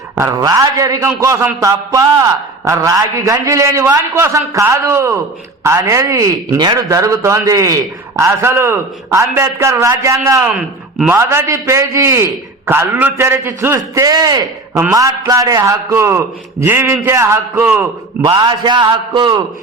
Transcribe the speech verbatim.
రాజరికం కోసం తప్ప రాగి గంజి లేని వాని కోసం కాదు అనేది నేడు జరుగుతోంది. అసలు అంబేద్కర్ రాజ్యాంగం మొదటి పేజీ కళ్ళు తెరచి చూస్తే మాట్లాడే హక్కు, జీవించే హక్కు, భాషా హక్కు,